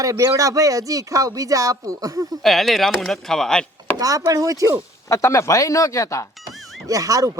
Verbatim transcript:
અરે બેવડા ભાઈ હજી ખાવ બીજા આપું એ હાલે રામુ ન ખાવા હાલ કા પણ હું છું તમે ભાઈ નો કહેતા એ હારું